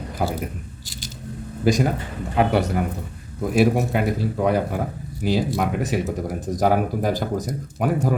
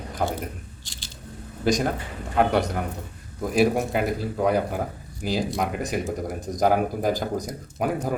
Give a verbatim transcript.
খাবে, দেখুন বেশি না, আট দশ জনের মতো। তো এরকম ক্যান্ডি ফিলিং টয় আপনারা নিয়ে মার্কেটে সেল করতে পারেন। তো যারা নতুন ব্যবসা করছেন, অনেক ধরনের